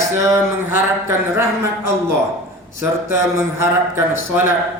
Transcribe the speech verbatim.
mengharapkan rahmat Allah serta mengharapkan salat